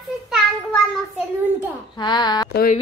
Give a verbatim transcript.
ટાંગવાનો છે લૂંઢે. હા તો